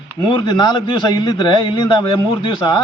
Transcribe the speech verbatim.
ಮೂರು ದಿನ ನಾಲ್ಕು ದಿವಸ ಇಲ್ಲಿದ್ರೆ ಇಲ್ಲಿಂದ ಮೂರು ದಿವಸ